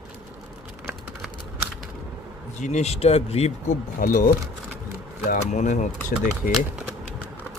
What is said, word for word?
জিনিসটা গ্রিপ খুব ভালো যা মনে হচ্ছে দেখে।